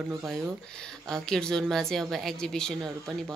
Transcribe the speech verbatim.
गर्नुभयो। किड जोनमा चाहिँ अब एक्जिबिसनहरू पनि